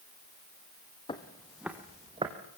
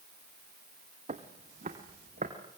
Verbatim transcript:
(no speech)